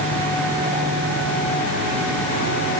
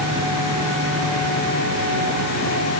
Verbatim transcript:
(no speech)